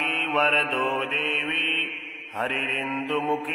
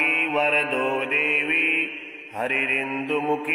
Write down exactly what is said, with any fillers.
वरदो देवी हरिरिन्दुमुखी